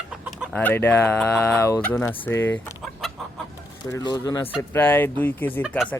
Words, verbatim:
আর এটা ওজন আছে, শরীর ওজন আছে প্রায় দুই কেজির কাছাকাছি।